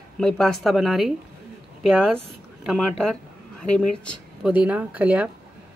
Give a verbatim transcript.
मैं पास्ता बना रही। प्याज, टमाटर, हरी मिर्च, पुदीना, खलिया,